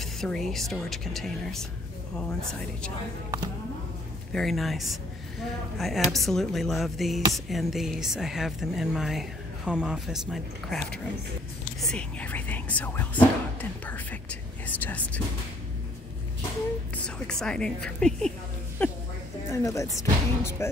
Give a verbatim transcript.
three storage containers all inside each other. Very nice. I absolutely love these and these. I have them in my home office, my craft room. Seeing everything so well stocked and perfect is just so exciting for me. I know that's strange, but